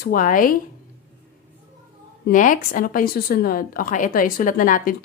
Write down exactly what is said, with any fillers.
Y. Next, ano pa yung susunod? Okay, ito, isulat na natin